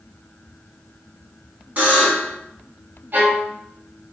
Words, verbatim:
(no speech)